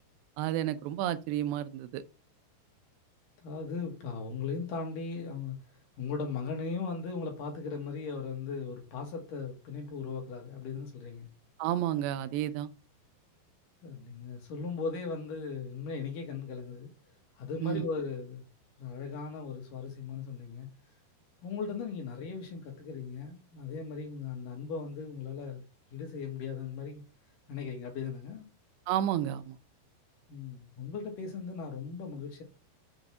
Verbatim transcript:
அது எனக்கு ரொம்ப ஆச்சரியமா இருந்தது. அதாவது இப்ப அவங்களையும் தாண்டி அவங்க உங்களோட மகனையும் வந்து உங்கள பார்த்துக்கிற மாரி அவர் வந்து ஒரு பாசத்த பிணைப்பு உருவாக்குறாரு. அப்படி தானே சொல்றீங்க? ஆமாங்க. அதேதான். நீங்க சொல்லும்போதே வந்து உண்மையா எனக்கே கண் கலங்குது. அது மாரி ம். ஒரு அழகான ஒரு சுவாரஸ்யமான சொன்னீங்க. உங்கள்ட்ட இருந்து நீங்க நெறைய விஷயம் கத்துக்கிறீங்க. அதே மாரி உங்க அந்த அன்ப வந்து உங்களால ஈடு செய்ய முடியாத மாரி நெனைக்கிறீங்க. அப்படி தானேங்க? ஆமாங்க, ஆமா. ம். உங்கள்ட்ட பேசுனது நான் ரொம்ப மகிழ்ச்சியா